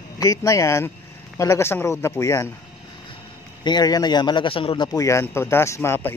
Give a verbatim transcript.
gate na yan, Malagasang road na po yan. Yung area na yan, Malagasang road na po yan, pa Dasma, pa